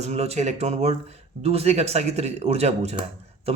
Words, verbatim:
दशमलव छः electron volt. दूसरी कक्षा की ऊर्जा पूछ रहा है तो